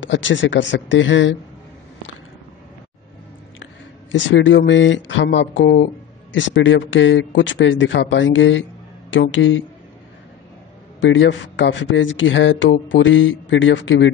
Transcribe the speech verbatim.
अच्छे से कर सकते हैं। इस वीडियो में हम आपको इस पीडीएफ के कुछ पेज दिखा पाएंगे, क्योंकि पीडीएफ काफ़ी पेज की है तो पूरी पीडीएफ की वीडियो